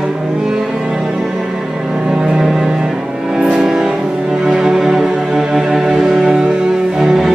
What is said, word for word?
(no speech)